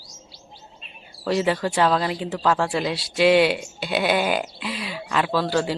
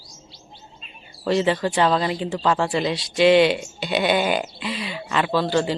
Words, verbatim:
ওই যে দেখো চা বাগানে কিন্তু পাতা চলে এসছে, আর পনেরো দিন